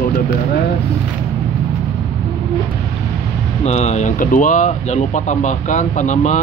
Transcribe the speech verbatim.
Udah beres. Nah, yang kedua jangan lupa tambahkan tanaman